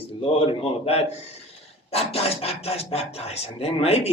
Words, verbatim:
the Lord and all of that. Baptize, baptize, baptize. And then maybe